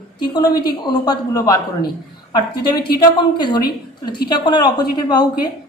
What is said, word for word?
ত্রিকোণমিতিক অনুপাতগুলো বার করে নিই। আর যদি আমি থিটা কোণকে ধরি তাহলে থিটা কোণের অপোজিটের বাহুকে